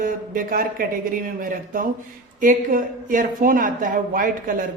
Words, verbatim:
बेकार कैटेगरी में मैं रखता हूँ। एक ईयरफोन आता है वाइट कलर